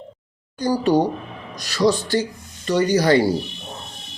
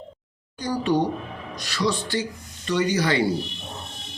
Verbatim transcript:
কিন্তু স্বস্তিক তৈরি হয়নি।